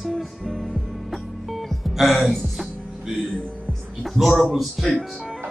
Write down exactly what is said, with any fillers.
and the deplorable state